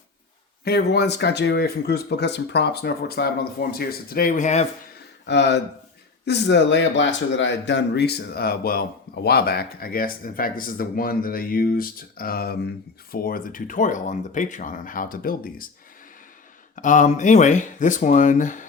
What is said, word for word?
Hey everyone, Scott J. from Crucible Custom Props, Norfolk Lab on the forums here. So today we have, uh, this is a layup blaster that I had done recent, uh, well, a while back, I guess. In fact, this is the one that I used um, for the tutorial on the Patreon on how to build these. Um, anyway, this one